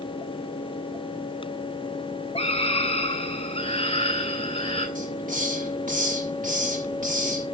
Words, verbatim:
(no speech)